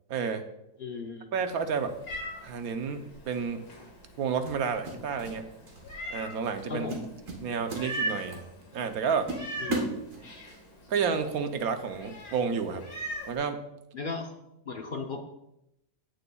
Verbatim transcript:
เอออืมแรกเขาอาจจะแบบเน้นเป็นวงล็อกธรรมดาแบบกีตาร์อะไรเงี้ยอ่าหลังๆจะเป็นแนวอิเล็กทริกหน่อยอ่าแต่ก็ก็ยังคงเอกลักษณ์ของวงอยู่ครับแล้วก็แล้วก็เหมือนคนพบ